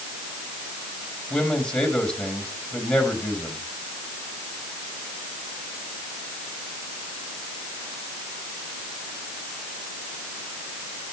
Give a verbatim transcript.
Women say those things, but never do them.